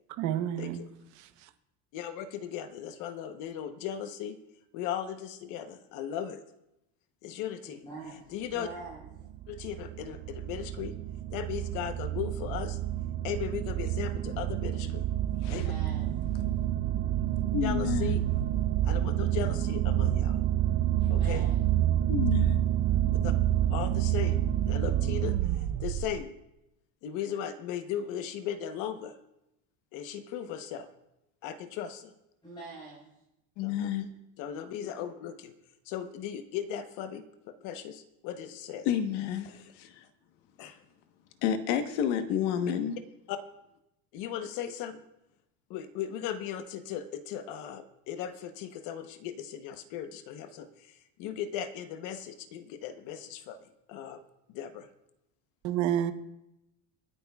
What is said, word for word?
Amen. Thank you. Yeah, working together. That's what I love. There's no jealousy. We all in this together. I love it. It's unity. Right. Do you know right. unity in a, in, a, in a ministry? That means God can move for us. Amen. We're going to be an example to other ministry. Amen. Amen. Jealousy. I don't want no jealousy among y'all. Okay? Amen. All the same. I love Tina. The same. The reason why I may do it because she been there longer. And she proved herself. I can trust her. Amen. So, Amen. So don't be overlook you. So do you get that for me, Precious? What does it say? Amen. An excellent woman. Uh, you want to say something? We, we, we're going to be on to, to, to uh, eleven fifteen because I want you to get this in your spirit. It's going to help something. You get that in the message. You can get that in the message for me, uh, Deborah. Amen.